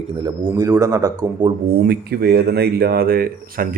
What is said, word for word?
ഭൂമിയിലൂടെ നടക്കുമ്പോൾ ഭൂമിക്ക് വേദന ഇല്ലാതെ സഞ്ചരി